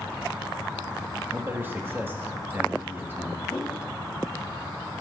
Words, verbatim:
No better success than the attempt.